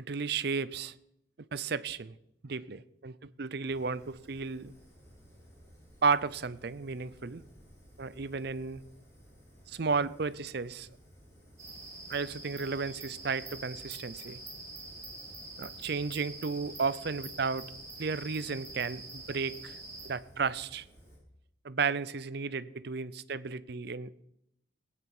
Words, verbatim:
It really shapes the perception deeply. And people really want to feel part of something meaningful, uh, even in small purchases. I also think relevance is tied to consistency. Uh, changing too often without clear reason can break that trust. A balance is needed between stability and